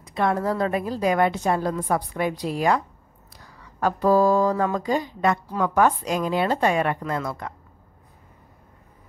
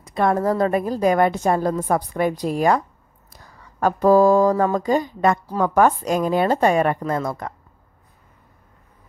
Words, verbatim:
കാണുന്നുണ്ടെങ്കിൽ ദയവായിട്ട് ചാനൽ ഒന്ന് സബ്സ്ക്രൈബ് ചെയ്യുക. അപ്പോൾ നമുക്ക് ഡക്ക് മപ്പാസ് എങ്ങനെയാണ് തയ്യാറാക്കുന്നത് നോക്കാം.